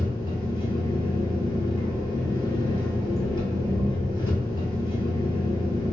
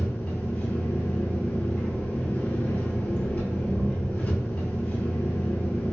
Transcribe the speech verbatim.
(no speech)